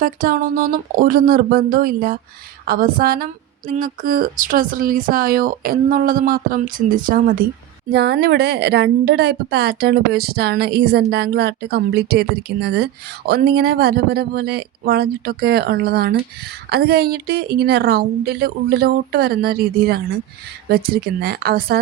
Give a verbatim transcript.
Perfect ആവണമെന്നൊന്നും ഒരു നിർബന്ധവും ഇല്ല. അവസാനം നിങ്ങൾക്ക് സ്ട്രെസ് റിലീസായോ എന്നുള്ളത് മാത്രം ചിന്തിച്ചാൽ മതി. ഞാനിവിടെ രണ്ട് ടൈപ്പ് പാറ്റേൺ ഉപയോഗിച്ചിട്ടാണ് ഈ സെൻറ്റാങ്കിൾ ആർട്ട് കംപ്ലീറ്റ് ചെയ്തിരിക്കുന്നത്. ഒന്നിങ്ങനെ വര വര പോലെ വളഞ്ഞിട്ടൊക്കെ ഉള്ളതാണ്. അത് കഴിഞ്ഞിട്ട് ഇങ്ങനെ റൗണ്ടിൽ ഉള്ളിലോട്ട് വരുന്ന രീതിയിലാണ് വെച്ചിരിക്കുന്നത്. അവസാനം